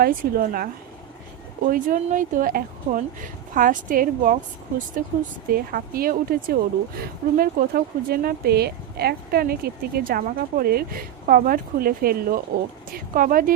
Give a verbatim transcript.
ছিল না। ওই জন্যই তো এখন ফার্স্টের বক্স খুঁজতে খুঁজতে হাঁপিয়ে উঠেছে অরু। রুমের কোথাও খুঁজে না পেয়ে এক টানে কীর্তিকের জামা কাপড়ের কভার খুলে ফেললো ও। কভার